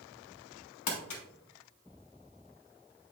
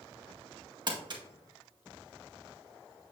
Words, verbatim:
(no speech)